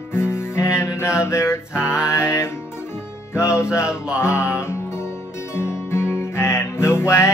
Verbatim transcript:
and another time goes along, and the way